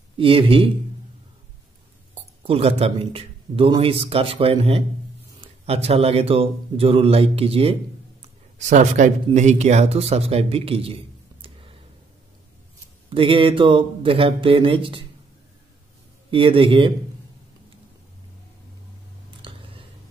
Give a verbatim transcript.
ये भी कोलकाता मिंट, दोनों ही स्कार्स कॉइन हैं। अच्छा लगे तो जरूर लाइक कीजिए, सब्सक्राइब नहीं किया है तो सब्सक्राइब भी कीजिए। देखिए ये तो देखा है प्लेन एज्ड, ये देखिए